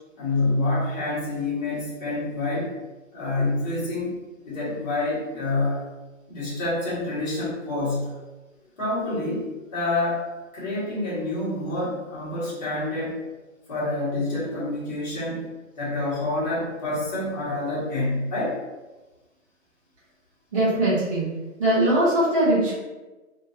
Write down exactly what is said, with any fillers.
and what hands email spent while uh, influencing with that while uh, distraction traditional post. Probably the creating a new, more humble standard for uh, digital communication that uh, honor person or other end, right? Definitely. The loss of the rich